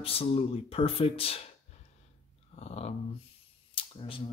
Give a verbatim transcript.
Absolutely perfect. Um, there's